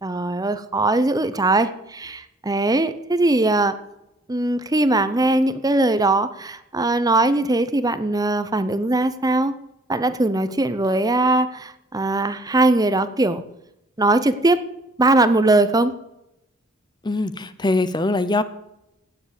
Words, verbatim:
Trời ơi, khó dữ trời! Ấy, thế thì, ờ, ừm, khi mà nghe những cái lời đó, ờ, nói như thế thì bạn, ờ, phản ứng ra sao? Bạn đã thử nói chuyện với, a, à, hai người đó, kiểu, nói trực tiếp ba mặt một lời không? Ừm, thì thiệt sự là do